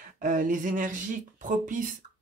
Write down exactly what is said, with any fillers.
euh, les énergies propices